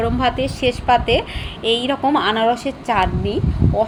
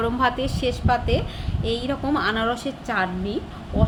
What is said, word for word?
গরম ভাতের শেষ পাতে এই রকম আনারসের চাটনি